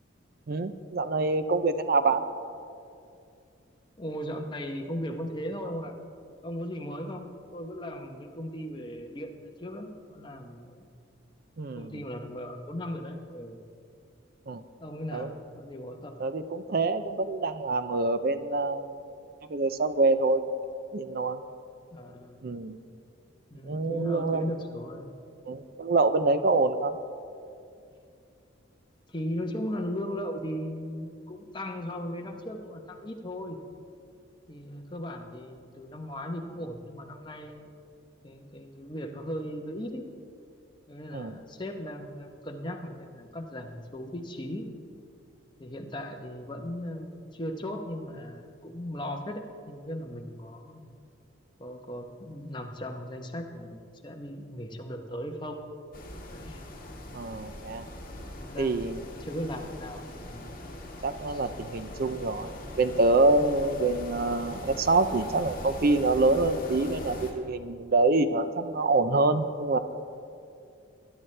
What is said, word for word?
Ừ, dạo này công việc thế nào bạn? Ồ, dạo này công việc vẫn thế thôi ông ạ. Ông có gì mới không? Tôi vẫn làm cái công ty về điện ở trước ấy. Vẫn làm công ty mà Ừ, làm ờ, bốn năm rồi đấy. Ừ. ừ. Ông thế Tớ, nào? Có gì quan tâm? tớ thì cũng thế, cũng vẫn đang làm ở bên uh, em pê giê Software thôi, nhìn thôi. À, Ừ. ừ, Ừ, thế là thế đợt nhưng- rồi. ừ. Lương lậu bên đấy có ổn không? Thì nói chung là lương lậu thì cũng tăng so với năm trước nhưng mà tăng ít thôi. Thì cơ bản thì từ năm ngoái thì cũng ổn nhưng mà năm nay cái cái, cái việc nó hơi hơi ít ý. Thế nên Ừ. là sếp đang, đang cân nhắc là là cắt giảm một số vị trí. Thì hiện tại thì vẫn ờ, chưa chốt nhưng mà cũng lo phết đấy, nhưng biết là mình có có có nằm trong danh sách mà sẽ bị nghỉ trong đợt tới hay không. Ừ. Yeah. Đang Thì chưa biết làm thế nào. Ừ. chắc nó là tình hình chung rồi. Bên tớ, bên uh, Techshop thì chắc là công ty nó lớn hơn một tí nên là cái tình hình đấy thì nó chắc nó ổn hơn. Nhưng mà